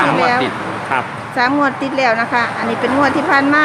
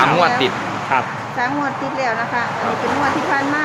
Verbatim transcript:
งวดติดครับสามงวดติดแล้วนะคะอันนี้เป็นงวดที่ผ่านมา